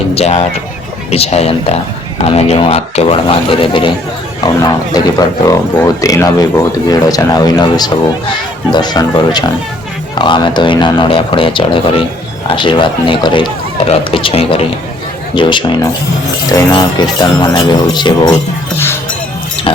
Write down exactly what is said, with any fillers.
jar पिछा जनता आम जो आगे बढ़वा धीरे धीरे और देखिपार तो बहुत इन भी बहुत भीड़ अच्छा इन भी सब दर्शन करुछन आम तो इन नड़िया फड़िया चढ़े कर आशीर्वाद नहीं करे रथ के छुई कर जो इन तो इन कीर्तन मान भी हो बहुत